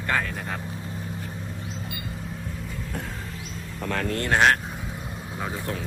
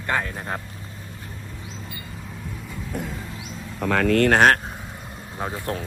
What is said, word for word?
ใกล้นะครับประมาณนี้นะฮะเราจะส่ง